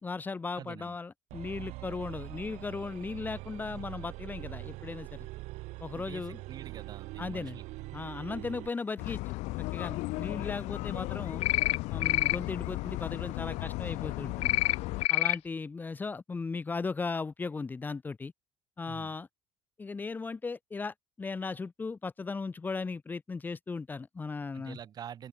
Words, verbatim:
వర్షాలు బాగా పడడం అదేనండి. వల్ల నీళ్ళు కరువుండదు. నీళ్ళు కరువు నీళ్ళు లేకుండా మనం బతకలేం కదా! ఎప్పుడైనా సరే. ఒకరోజు బేసిక్ నీడ్ గదా! మెయిన్ అదేనండి. మనుషులకి. ఆ! అన్నం తినకపోయినా బతికేయచ్చు చక్కగాను. నీళ్ళు లేకపోతే మాత్రం హ్మ్, గొంతు ఎండిపోతుంది. బతకడం చాలా కష్టం అయిపోతూ ఉంటుంది. అలాంటి మ సో, మీకు అదొక ఉపయోగం ఉంది దాంతోటి. హుహు. ఆహ్, ఇక నేను అంటే ఇలా నేను నా చుట్టూ పచ్చదనం ఉంచుకోవడానికి ప్రయత్నం చేస్తూ ఉంటాను. మన అంటే ఇలా గార్డెన్